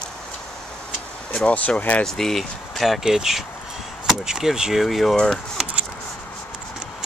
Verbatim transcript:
It also has the package which gives you your